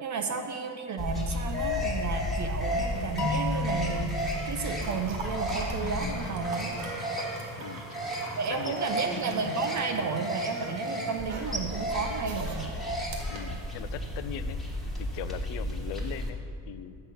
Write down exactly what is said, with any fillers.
Nhưng mà sau khi em đi làm xong á, là dạo em cảm thấy như là cái sự hồn nhiên của cái thứ đó không còn nữa. Và em cũng cảm giác như là mình có thay đổi, và em cảm giác như tâm lý mình cũng có thay đổi. Nhưng mà tất tất nhiên ấy, thì kiểu là khi mà mình lớn lên ấy, thì